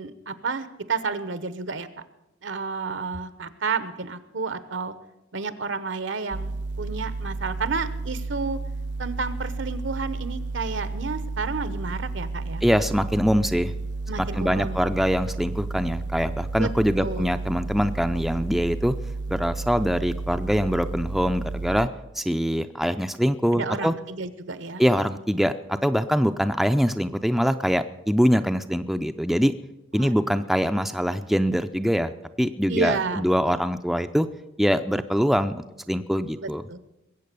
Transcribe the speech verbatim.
Apa, kita saling belajar juga ya, Kak. Eee, Kakak, mungkin aku, atau banyak orang lah ya yang punya masalah. Karena isu tentang perselingkuhan ini kayaknya sekarang lagi marak ya, Kak, ya? Iya, semakin umum sih. Semakin Semakin banyak umum. keluarga yang selingkuh kan ya. Kayak bahkan aku juga Betul. punya teman-teman kan yang dia itu berasal dari keluarga yang broken home gara-gara si ayahnya selingkuh Ada orang atau ketiga juga ya? iya, orang ketiga atau bahkan bukan ayahnya yang selingkuh, tapi malah kayak ibunya kan yang selingkuh gitu. Jadi ini bukan Waduh. kayak masalah gender juga ya, tapi juga Iya. kedua orang tua itu ya berpeluang untuk selingkuh gitu. Betul.